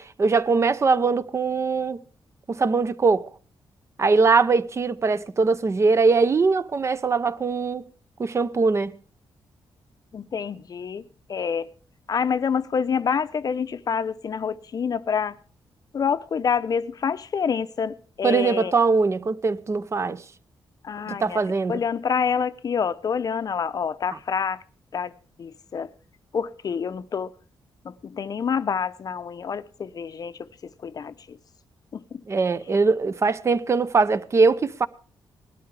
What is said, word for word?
Eu já começo lavando com, com sabão de coco. Aí lava e tiro, parece que toda a sujeira. E aí eu começo a lavar com, com shampoo, né? Entendi. É. Ai, mas é umas coisinhas básicas que a gente faz assim na rotina para o autocuidado mesmo, que faz diferença. Por é... exemplo, a tua unha, quanto tempo tu não faz? Ai, tu tá fazendo? Tô olhando para ela aqui, ó. Tô olhando ela, ó, tá fraca, tá liça. Por quê? Eu não tô, não, não tem nenhuma base na unha. Olha para você ver, gente, eu preciso cuidar disso. É, eu, faz tempo que eu não faço, é porque eu que faço